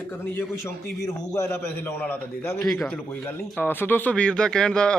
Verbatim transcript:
ਦਿੱਕਤ ਨਹੀਂ, ਜੇ ਕੋਈ ਸ਼ੌਂਕੀ ਵੀਰ ਹੋਊਗਾ ਇਹਦਾ ਪੈਸੇ ਲਾਉਣ ਵਾਲਾ ਤਾਂ ਦੇ ਦਾਂਗੇ, ਚਲੋ ਕੋਈ ਗੱਲ ਨਹੀਂ। ਹਾਂ ਸੋ ਦੋਸਤੋ ਵੀਰ ਦਾ ਕਹਿਣ ਦਾ